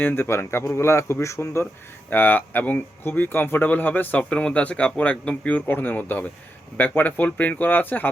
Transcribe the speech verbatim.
নিতে পারেন। কাপড়গুলো খুবই সুন্দর এবং খুবই কমফোর্টেবল হবে, সফটের মধ্যে আছে, কাপড় একদম পিওর কটনের মধ্যে হবে। ব্যাকপার্টে ফুল প্রিন্ট করা আছে।